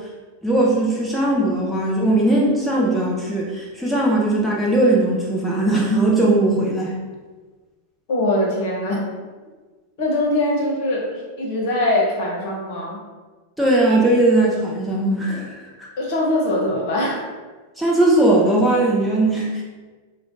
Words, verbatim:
如果是去上午的话，我明天上午就要去，去上的话就是大概六点钟出发的，然后中午回来。我的天呐，那中间就是一直在船上吗？对啊，就一直在船上。上厕所怎么办？上厕所的话，你就